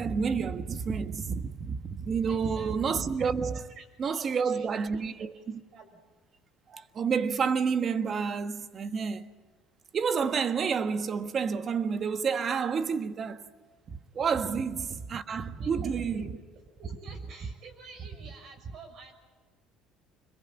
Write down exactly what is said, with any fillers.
when you are with friends, you know, not serious, not serious gathering, or maybe family members. uh Even sometimes when you are with some friends or family members, they will say, "Ah, waiting be that. What's it? Ah, uh-uh. Who do you?" Even if you're at home and